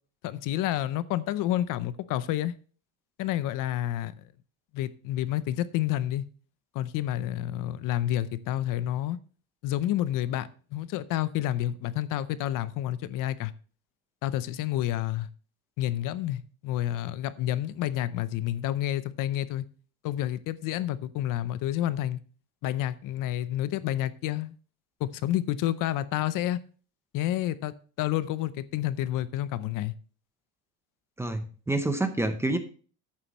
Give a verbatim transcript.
Thậm chí là nó còn tác dụng hơn cả một cốc cà phê ấy. Cái này gọi là về về mang tính chất tinh thần đi. Còn khi mà ờ, làm việc thì tao thấy nó giống như một người bạn hỗ trợ tao khi làm việc. Bản thân tao khi tao làm không có nói chuyện với ai cả, tao thật sự sẽ ngồi ờ, nghiền ngẫm này, ngồi ờ, gặm nhấm những bài nhạc mà chỉ mình tao nghe trong tai nghe thôi. Công việc thì tiếp diễn và cuối cùng là mọi thứ sẽ hoàn thành. Bài nhạc này nối tiếp bài nhạc kia, cuộc sống thì cứ trôi qua và tao sẽ yeah, tao tao luôn có một cái tinh thần tuyệt vời trong cả một ngày. Rồi, nghe sâu sắc kìa, Kiều Nhích.